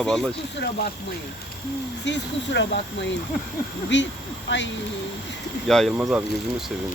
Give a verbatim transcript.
Vallahi. Siz kusura bakmayın. Siz kusura bakmayın. Bir ay. Ya Yılmaz abi gözünü seveyim.